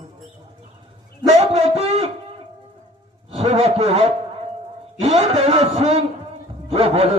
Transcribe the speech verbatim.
एक व्यक्ति सेवा के वक्त ये दौलत सिंह जो बोले